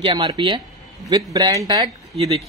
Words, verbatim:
क्या एमआरपी है with brand tag, ये देखिए